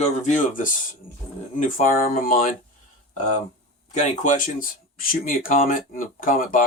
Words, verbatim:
Overview of this new firearm of mine. Um, got any questions? Shoot me a comment in the comment box.